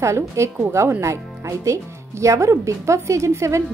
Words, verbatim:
అవకాశాలు ఎక్కువగా ఉన్నాయి. అయితే ఎవరు బిగ్ బాస్ సీజన్ సెవెన్